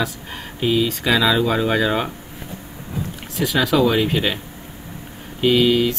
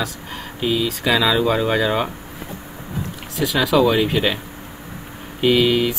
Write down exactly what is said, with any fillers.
the scanner ဘာလို့ကကြတော့ system software တွေဖြစ်တယ်ဒီ